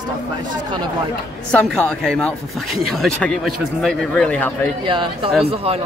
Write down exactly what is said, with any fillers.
stuff, but it's just kind of like... Sam Carter came out for fucking Yellow Jacket, which was made me really happy. Yeah, that um, was the highlight.